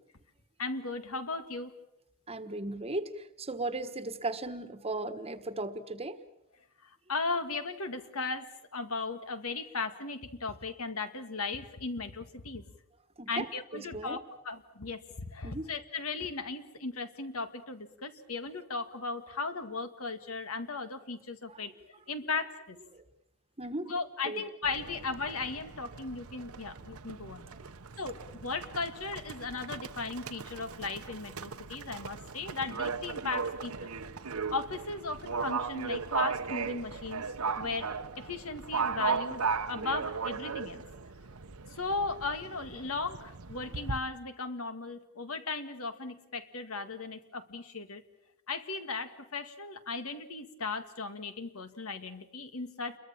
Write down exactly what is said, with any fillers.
I'm good. How about you? I'm doing great. So, what is the discussion for for topic today? Uh, we are going to discuss about a very fascinating topic, and that is life in metro cities. And we Okay, are going please to go talk ahead. about, yes. So it's a really nice, interesting topic to discuss. We are going to talk about how the work culture and the other features of it impacts this. So Mm-hmm. I Great. think while we uh, while I am talking, you can yeah you can go on. So work culture is another defining feature of life in metro cities. I must say that deeply U S impacts Patrol people. continues to Offices often warm up function near the like starting fast-moving gate, and machines it's talking where about efficiency is flying off the valued back to the above other everything voices. else. So, uh, you know, long working hours become normal. Overtime is often expected rather than it's appreciated. I feel that professional identity starts dominating personal identity in such